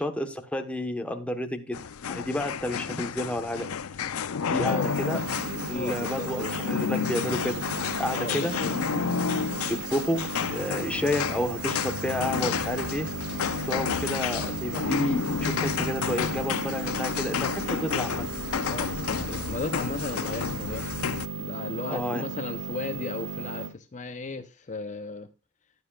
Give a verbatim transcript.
شواطئ الصخرة دي اندر ريتد جدا. يعني دي بقى انت مش هتنزلها ولا حاجة، دي قاعدة كده البدو اصلا اللي هناك بيعملوا كده، قاعدة كده يطبخوا آه، شايك او هتشرب فيها قهوة مش عارف ايه، تقعد كده يبقى في تشوف حتة كده اللي هو إيه، الجبل طالع منها كده، انت حتة بتطلع عامة. الرسومات عامة والله يا اسطى ده ده اللي هو اه هتكون يعني مثلا في وادي او في لا في اسمها ايه في